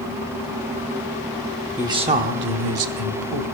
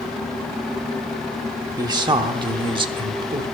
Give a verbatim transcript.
We saw Denise in Port